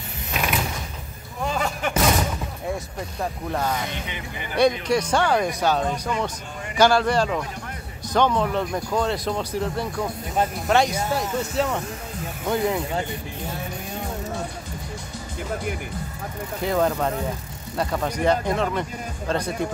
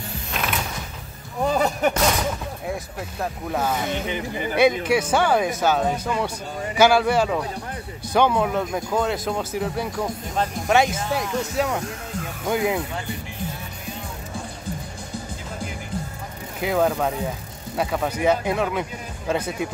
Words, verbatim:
Espectacular. El que sabe, sabe. Somos, canal, véalo. Somos los mejores, somos Tiro Blanco. Freestyle, ¿cómo se llama? Muy bien. Qué barbaridad. Una capacidad enorme para este tipo.